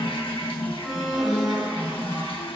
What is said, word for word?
(no speech)